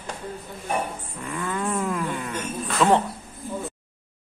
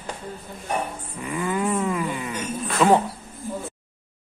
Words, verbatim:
Mmm, ¿cómo?